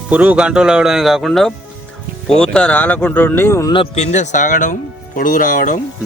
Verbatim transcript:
పురుగు కంట్రోల్ అవ్వడమే కాకుండా పూత రాలకుండా ఉన్న పిందె సాగడం, పొడుగు రావడం